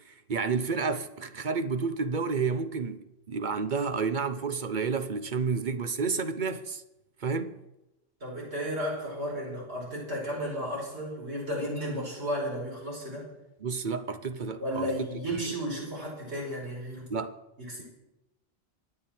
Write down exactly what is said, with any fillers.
يعني الفرقه في خارج بطوله الدوري هي ممكن يبقى عندها اي نعم فرصه قليله في التشامبيونز ليج، بس لسه بتنافس، فاهم؟ طب انت ايه رايك في حوار ان ارتيتا يكمل مع ارسنال ويفضل يبني المشروع اللي ما بيخلصش ده، بص، لا ارتيتا ده ولا ارتيتا يمشي ويشوفوا حد تاني يعني غيره لا، يكسب؟